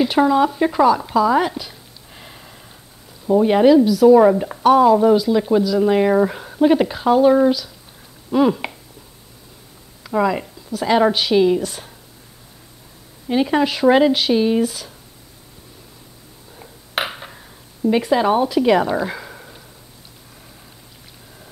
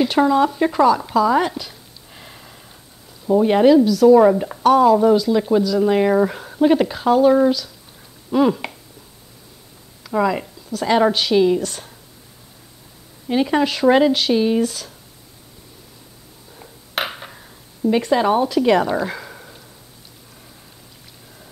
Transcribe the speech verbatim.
You turn off your crock pot. Oh yeah, it absorbed all those liquids in there. Look at the colors. Mm. All right, let's add our cheese. Any kind of shredded cheese. Mix that all together.